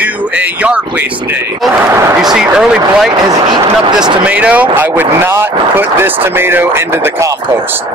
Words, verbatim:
do a yard waste day. You see, early blight has eaten up this tomato. I would not put this tomato into the compost.